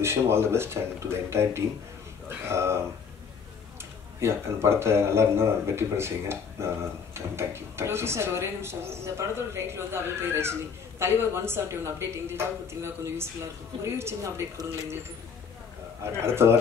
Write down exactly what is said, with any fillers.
Wish him all the best and to the entire team. Uh, yeah, and படத்தை நல்லா இருந்தா வெற்றி பெற செய்யுங்க. Thank you. Thank you sir. ஒரே நிமிஷம். இந்த படத்தோட டைட்டில் வந்து அவள் பேர் ரஜினி. தலைவர் one seventy-one அப்டேட் எங்களுக்காக கொடுத்தீங்கன்னா கொஞ்சம் யூஸ்ஃபுல்லா இருக்கும். ஒரே ஒரு சின்ன அப்டேட் கொடுங்க எங்களுக்கு. அடுத்த